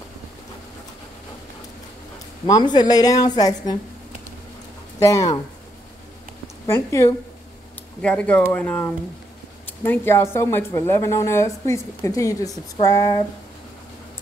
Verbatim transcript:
Mama said lay down, Saxton. Down. Thank you. Gotta go. And um, thank y'all so much for loving on us. Please continue to subscribe.